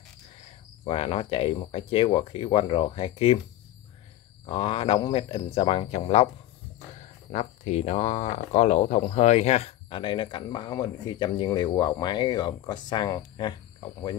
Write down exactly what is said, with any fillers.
và nó chạy một cái chế hòa khí quanh rồi hai kim, có đóng made in Japan trong lốc. Nắp thì nó có lỗ thông hơi ha. Ở đây nó cảnh báo mình khi châm nhiên liệu vào máy gồm có xăng ha, cộng với